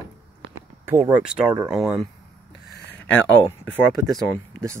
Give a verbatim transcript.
pull rope starter on. And oh, before I put this on, this is